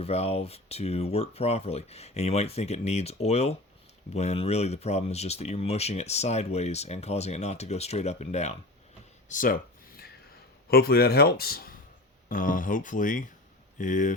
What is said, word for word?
valve to work properly. And you might think it needs oil, when really the problem is just that you're mushing it sideways and causing it not to go straight up and down. So, hopefully that helps. Uh, hopefully, if